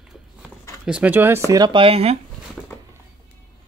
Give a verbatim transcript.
इसमें जो है सिरप आए हैं